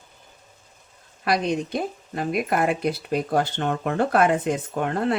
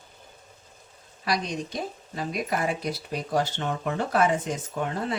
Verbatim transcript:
ಹಾಗೆ ಇದಕ್ಕೆ ನಮಗೆ ಖಾರಕ್ಕೆ ಎಷ್ಟು ಬೇಕೋ ಅಷ್ಟು ನೋಡಿಕೊಂಡು ಖಾರ ಸೇರಿಸ್ಕೊಳ್ಳೋಣ.